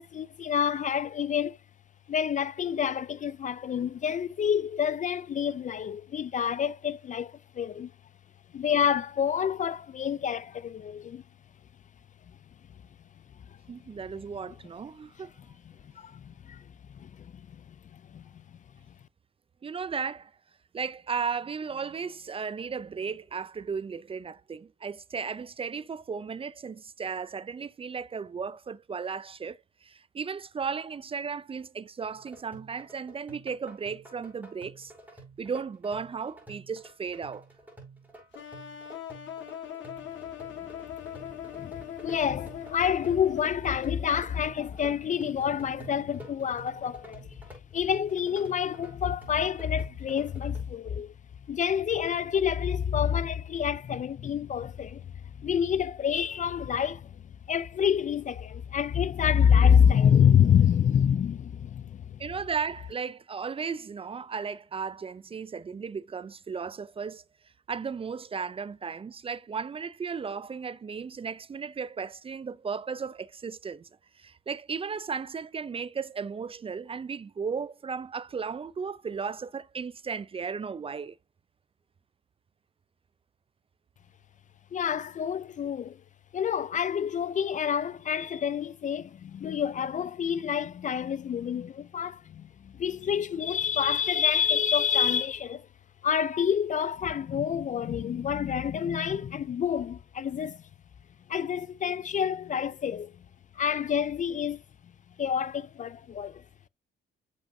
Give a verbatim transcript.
scenes in our head even when nothing dramatic is happening. Gen Z doesn't live life, we direct it like a film. We are born for main character energy. That is what, no? You know that, like, uh, we will always uh, need a break after doing literally nothing. I stay, I will study for four minutes and st- uh, suddenly feel like I worked for twelve hours shift. Even scrolling Instagram feels exhausting sometimes, and then we take a break from the breaks. We don't burn out, we just fade out. Yes, I'll do one tiny task and instantly reward myself with two hours of rest. Even cleaning my room for five minutes drains my soul. Gen Z energy level is permanently at seventeen percent. We need a break from life every three seconds, and it's our lifestyle. You know that, like, always, you know, I like our Gen Z suddenly becomes philosophers at the most random times. Like, one minute we are laughing at memes, the next minute we are questioning the purpose of existence. Like, even a sunset can make us emotional, and we go from a clown to a philosopher instantly. I don't know why. Yeah, so true. You know, I'll be joking around and suddenly say, do you ever feel like time is moving too fast? We switch moods faster than TikTok transitions. Our deep talks have no warning. One random line and boom, exist, existential crisis. And Gen Z is chaotic but wise.